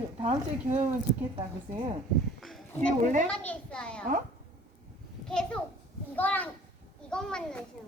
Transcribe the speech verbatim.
다음 주에 겨우면 좋겠다, 그치? 근데 궁금한 게 있어요. 어? 계속 이거랑 이것만 넣으시는